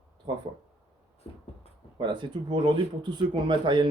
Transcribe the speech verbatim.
trois fois. Voilà, c'est tout pour aujourd'hui. Pour tous ceux qui ont le matériel